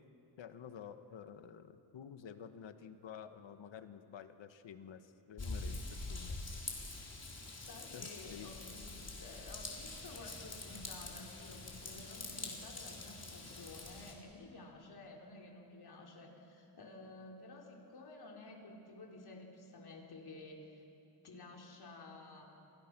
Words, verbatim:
Cioè, non lo so, eh, tu sei proprio una tipa, no, magari mi sbaglio, da shameless, secondo me resta shameless. Cioè, Sai che ho vedi? vis ehm, ho visto qualche puntata anch'io perché veramente mi fa trasmissione e mi piace, eh, non è che non mi piace. Ehm, però siccome non è quel tipo di serie giustamente che ti lascia